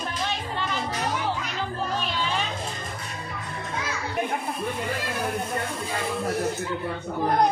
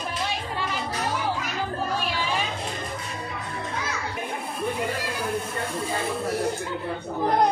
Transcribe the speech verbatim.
Bawa istirahat dulu, minum dulu ya. Belum boleh